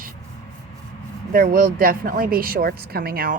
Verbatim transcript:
There will definitely be shorts coming out